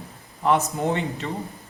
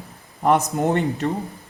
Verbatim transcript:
as moving to